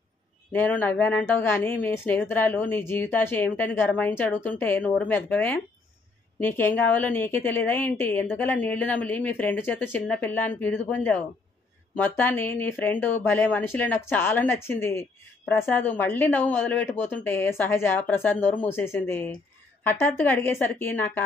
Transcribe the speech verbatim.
నేను నవ్వానంటావు కానీ మీ స్నేహితురాలు నీ జీవితాశ ఏమిటని గరమాయించి అడుగుతుంటే నోరు మెదపవే? నీకేం కావాలో నీకే తెలియదా ఏంటి? ఎందుకలా నీళ్లు నమిలి మీ ఫ్రెండ్ చేత చిన్న పిల్ల అని బిరుదు పొందావు? మొత్తాన్ని నీ ఫ్రెండ్ భలే మనుషులే, నాకు చాలా నచ్చింది. ప్రసాద్ మళ్ళీ నవ్వు మొదలుపెట్టిపోతుంటే సహజ ప్రసాద్ నోరు మూసేసింది. హఠాత్తుగా అడిగేసరికి నాకు